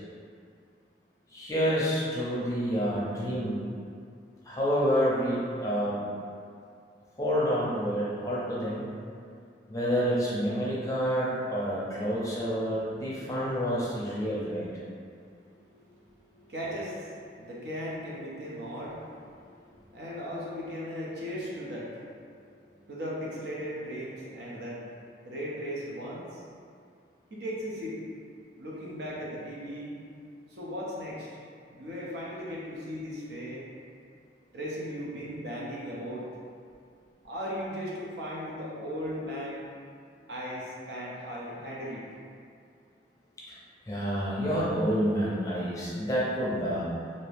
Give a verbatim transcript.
Here's to the uh, dream. However, we uh, hold on to it, hold to them, whether it's memory card or a cloud server. The fun was the real weight. Catches the cat with a nod, and also we can uh, cheers to that, to the pixelated dreams and the ray traced ones. He takes a sip, looking back at the T V. So what's next? Do I finally get to see this ray tracing you've been banging about? Or you just to find the old man eyes can't hand- handle it? Yeah, your old man eyes. That could uh,